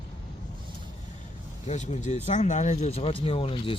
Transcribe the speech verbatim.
그래가지고 이제 쌍난에 이제 저 같은 경우는 이제